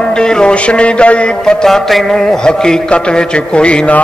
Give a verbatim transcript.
दी रोशनी दा ही पता तैनू हकीकत विच कोई ना